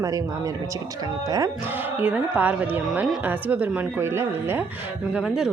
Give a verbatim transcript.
மாதிரி எங்கள் மாமியார் வச்சுக்கிட்டு இருக்காங்க. இப்போ இது வந்து பார்வதி அம்மன் சிவபெருமான் கோயிலில் உள்ள இவங்க வந்து